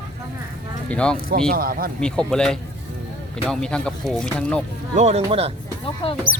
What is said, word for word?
พี่น้องมีมีครบหมดเลยพี่น้องมีทั้งกระปูมีทั้งนกโลนึงมั้ยน่ะโลครึ่ง